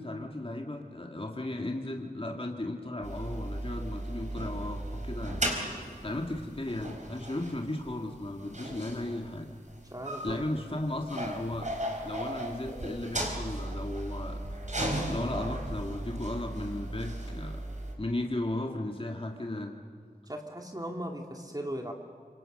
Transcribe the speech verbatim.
تعليمات اللعيبه وفي انزل، لا بلدي يقوم طالع وراه، ولا جيرارد مارتين يقوم طالع وراه كده يعني. تعليمات تكتيكيه يعني. انشيلوتي مفيش خالص، ما بيديش اللعيبه اي حاجه. مش عارف اللعيبه مش فاهمه اصلا. هو لو انا نزلت ايه اللي بيحصل، لو لو انا قربت، لو ديكو قرب من الباك مين يجي وراه في المساحه كده. مش عارف، تحس ان هما بيكسلوا يلعبوا.